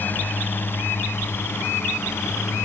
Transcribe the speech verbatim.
(no speech)